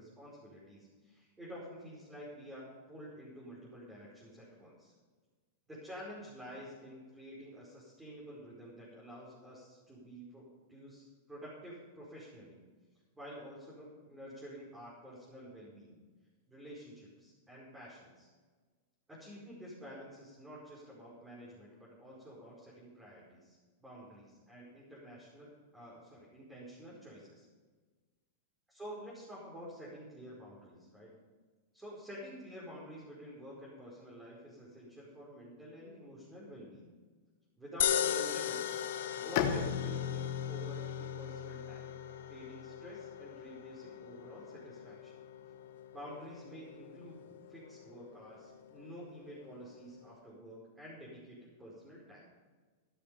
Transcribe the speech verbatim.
responsibilities, it often feels like we are pulled into multiple directions at once. The challenge lies in creating a sustainable rhythm that allows us to be produce productive professionally while also nu- nurturing our personal well-being, relationships, and passions. Achieving this balance is not just about management but also about setting priorities, boundaries, and international uh, sorry intentional choices. So let's talk about setting clear boundaries, right? So setting clear boundaries between work and personal life is essential for mental and emotional well-being. Without clear limits, work can quickly take over the personal time, creating stress and reducing overall satisfaction. Boundaries may include fixed work hours, no email policies after work, and dedicated personal time.